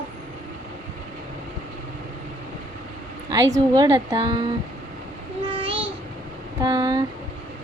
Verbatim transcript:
Eyes उघड आता. का